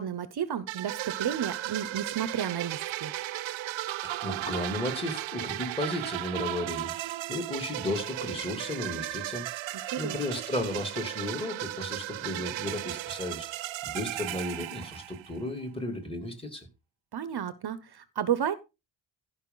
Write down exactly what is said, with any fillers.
мотивом для вступления и несмотря на риски. Главный мотив – укрепить позиции на мировой арене или получить доступ к ресурсам и инвестициям. Например, страны Восточной Европы после вступления в Европейский Союз быстро обновили инфраструктуру и привлекли инвестиции. Понятно. А бывает